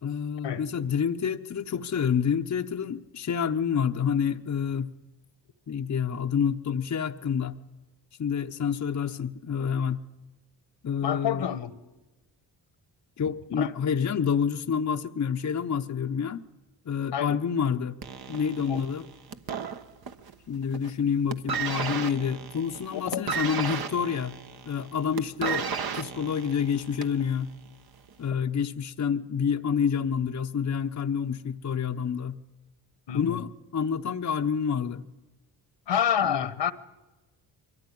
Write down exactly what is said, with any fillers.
Ee, Evet. Mesela Dream Theater'ı çok severim. Dream Theater'ın şey albümü vardı. Hani e, neydi ya, adını unuttum. Şey hakkında. Şimdi sen söylersin e, hemen. Mike Ee, Portnoy mu? Yok, me- Mike, hayır canım, davulcusundan bahsetmiyorum. Şeyden bahsediyorum ya. Ee, aynen. Albüm vardı. Neydi onun O, adı? Şimdi bir düşüneyim bakayım. O albüm neydi? Konusundan bahsedersen hani Victoria. Ee, adam işte psikoloğa gidiyor, geçmişe dönüyor. Ee, geçmişten bir anıyı canlandırıyor. Aslında reenkarne olmuş Victoria adamda. Bunu anladım. anlatan bir albüm vardı. Ha, ha.